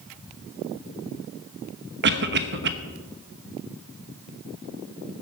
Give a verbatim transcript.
(no speech)